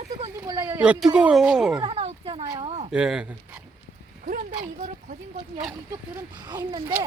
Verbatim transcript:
뜨거운지 몰라요. 이거 뜨거워요. 하나 없잖아요. 예. 그런데 이거를 거진 거진 여기 이쪽 줄은 다 했는데